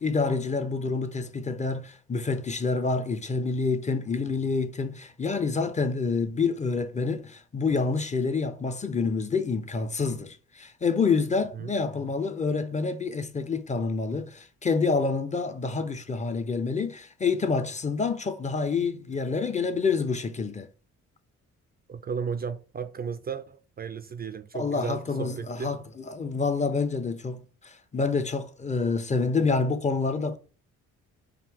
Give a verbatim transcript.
İdareciler bu durumu tespit eder. Müfettişler var. İlçe milli eğitim, il milli eğitim. Yani zaten e, bir öğretmenin bu yanlış şeyleri yapması günümüzde imkansızdır. E bu yüzden Hı. ne yapılmalı? Öğretmene bir esneklik tanınmalı. Kendi alanında daha güçlü hale gelmeli. Eğitim açısından çok daha iyi yerlere gelebiliriz bu şekilde. Bakalım hocam. Hakkımızda hayırlısı diyelim. Çok Allah güzel hakkımız sohbetti. hak valla bence de çok ben de çok e, sevindim. Yani bu konuları da